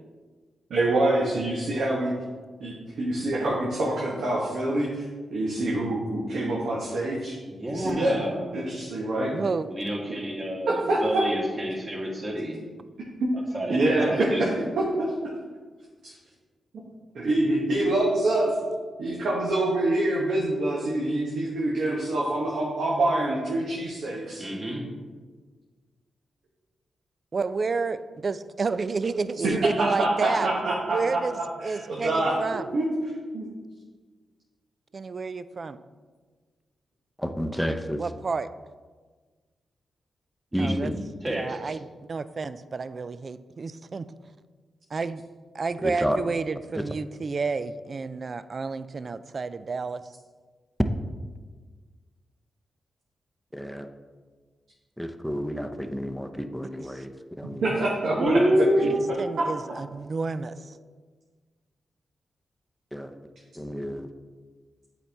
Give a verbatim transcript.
Hey, Whitey, so you see how we you, you see how we talking about Philly? You see who, who came up on stage? Yeah. yeah. Interesting, right? Oh. We know Kenny, uh, Philly is Kenny's favorite city. Outside of yeah. he, he loves us. He comes over here and visits us. He, he's, he's going to get himself, I'm, I'm, I'm buying three cheesesteaks. Mm-hmm. Well, where does, oh, he, he didn't like that. Where does, is Kenny from? Kenny, where are you from? I'm from Texas. What part? Houston. Oh, yeah, I, no offense, but I really hate Houston. I I graduated from U T A in uh, Arlington, outside of Dallas. Yeah, it's cool. We're not taking any more people anyway. You know? Houston is enormous. Yeah, it is.